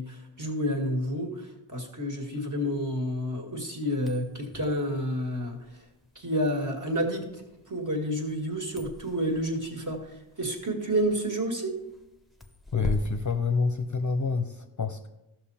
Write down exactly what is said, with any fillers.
jouer à nouveau parce que je suis vraiment aussi euh, quelqu'un qui a un addict pour les jeux vidéo, surtout euh, le jeu de FIFA. Est-ce que tu aimes ce jeu aussi? Ouais, FIFA vraiment c'était la base parce que